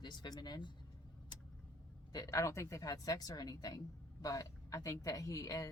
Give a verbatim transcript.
is feminine. I don't think they've had sex or anything, but I think that he is